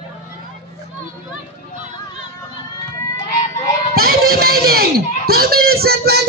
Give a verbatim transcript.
Time remaining two minutes and twenty.